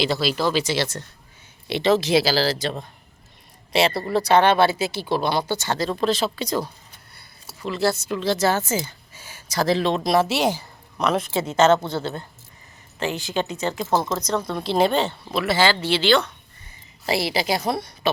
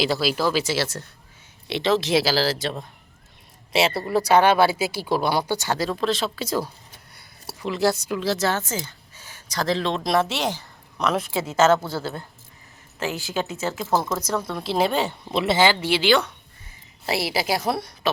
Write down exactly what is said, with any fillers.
এই দেখো এইটাও বেঁচে গেছে, এইটাও ঘিয়ে কালারের জবা। তাই এতগুলো চারা বাড়িতে কি করব, আমার তো ছাদের উপরে সব কিছু ফুল গাছ টুল গাছ যা আছে ছাদের লোড না দিয়ে মানুষকে দিই, তারা পুজো দেবে। তাই এই শিক্ষা টিচারকে ফোন করেছিলাম, তুমি কি নেবে? বললো হ্যাঁ দিয়ে দিও। তাই এটাকে এখন